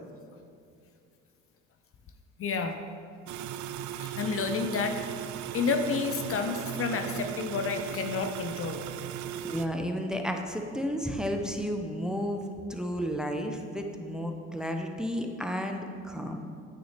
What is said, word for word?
Yeah, I'm learning that inner peace comes from accepting what I cannot control. Yeah, even the acceptance helps you move through life with more clarity and calm.